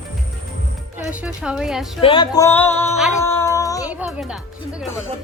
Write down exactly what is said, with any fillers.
আসো সবাই আসো এইভাবে না সুন্দর করে বলো